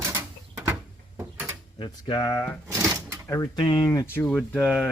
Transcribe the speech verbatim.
It's got everything that you would uh,